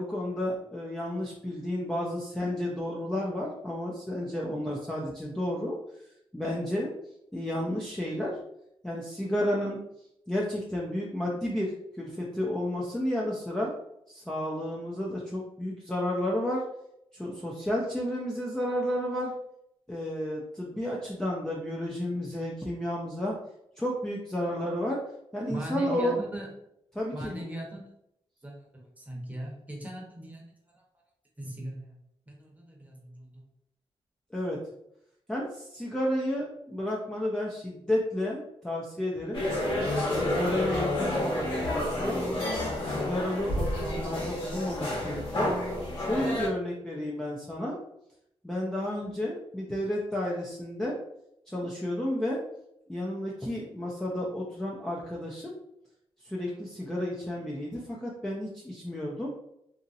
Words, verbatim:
Bu konuda e, yanlış bildiğin bazı sence doğrular var ama sence onlar sadece doğru. Bence e, yanlış şeyler. Yani sigaranın gerçekten büyük maddi bir külfeti olmasının yanı sıra sağlığımıza da çok büyük zararları var. Çok, sosyal çevremize zararları var. E, tıbbi açıdan da biyolojimize, kimyamıza çok büyük zararları var. Yani insan o Maneviyata da tabii ki maneviyata da zararı var sanki ya. Geçen hafta Diyanet haram haram dedi sigaraya. Ben orada da biraz vuruldum. evet. Yani sigarayı bırakmanı ben şiddetle tavsiye ederim. Sigarayı sigaralı olmamak gerekiyor. Şöyle bir örnek vereyim ben sana. Ben daha önce bir devlet dairesinde çalışıyordum ve yanındaki masada oturan arkadaşım sürekli sigara içen biriydi. Fakat ben hiç içmiyordum.